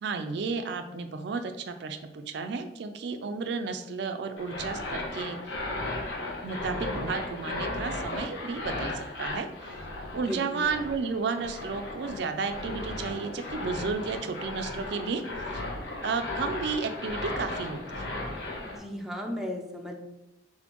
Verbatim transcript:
हाँ, ये आपने बहुत अच्छा प्रश्न पूछा है क्योंकि उम्र, नस्ल और ऊर्जा स्तर के मुताबिक भार घुमाने का समय भी बदल सकता है। ऊर्जावान व युवा नस्लों को ज़्यादा एक्टिविटी चाहिए, जबकि बुजुर्ग या छोटी नस्लों के लिए अ, कम भी एक्टिविटी काफ़ी होती है। जी हाँ, मैं समझ